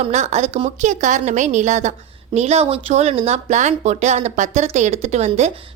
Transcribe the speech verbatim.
அதுக்கு முக்கிய காரணமே நிலா தான். நிலாவும் சோழனும் தான் பிளான் போட்டு அந்த பத்திரத்தை எடுத்துகிட்டு வந்து